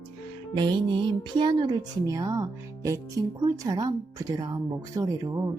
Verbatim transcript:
레이는 피아노를 치며 네킹 콜처럼 부드러운 목소리로